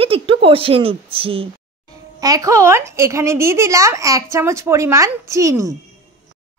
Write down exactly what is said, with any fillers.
একটু কষিয়ে নিচ্ছি। এখন এখানে দিয়ে দিলাম এক চামচ পরিমাণ চিনি।